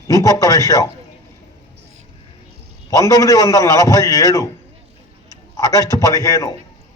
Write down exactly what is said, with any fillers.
ఇంకొక విషయం, పంతొమ్మిది వందల నలభై ఏడు ఆగస్టు పదిహేను